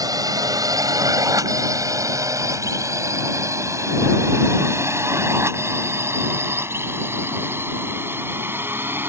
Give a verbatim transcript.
(no speech)